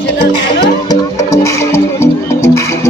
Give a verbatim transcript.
সেটার জন্য